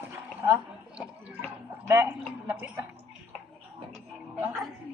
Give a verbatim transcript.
Ah. Be, lapit ah. Ah.